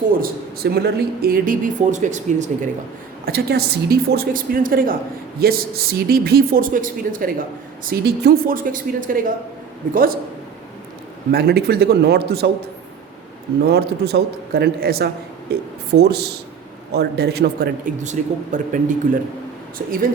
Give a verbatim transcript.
Force similarly A D भी force को experience नहीं करेगा। अच्छा, क्या सी डी फोर्स को एक्सपीरियंस करेगा? यस, सी डी भी फोर्स को एक्सपीरियंस करेगा। सी डी क्यों फोर्स को एक्सपीरियंस करेगा? बिकॉज मैग्नेटिक फील्ड देखो, north to south, north to south current, ऐसा फोर्स और डायरेक्शन ऑफ करंट एक दूसरे को परपेंडिकुलर। So even